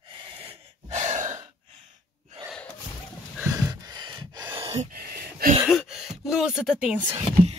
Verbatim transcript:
Nossa, tá tenso.